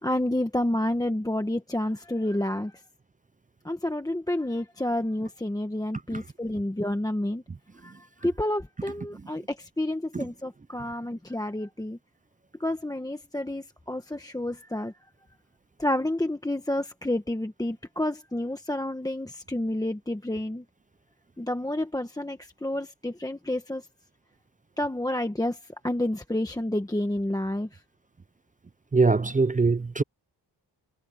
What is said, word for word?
and give the mind and body a chance to relax. And surrounded by nature, new scenery, and peaceful environment, people often uh, experience a sense of calm and clarity because many studies also shows that traveling increases creativity because new surroundings stimulate the brain. The more a person explores different places, the more ideas and inspiration they gain in life. Yeah, absolutely true.